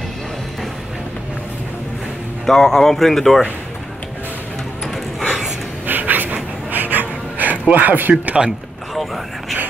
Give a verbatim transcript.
I won't put in the door. What have you done? Hold on.